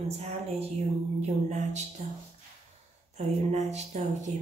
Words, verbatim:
Ra lấy dùng dùng là chỉ tàu tàu dùng là chỉ tàu chỉ